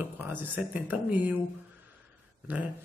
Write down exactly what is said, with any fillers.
quase setenta mil, né?